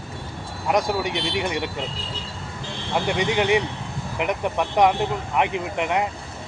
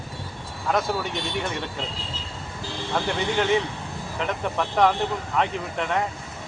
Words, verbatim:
அரசனுடைய விதிகள் இருக்கிறது. அந்த விதிகளில் கடந்த பத்து ஆண்டுகள் ஆகிவிட்டன.